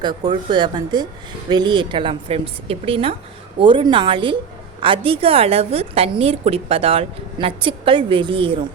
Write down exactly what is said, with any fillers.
கொழுப்பை வந்து வெளியேற்றலாம் ஃப்ரெண்ட்ஸ். எப்படின்னா, ஒரு நாளில் அதிக அளவு தண்ணீர் குடிப்பதால் நச்சுக்கள் வெளியேறும்.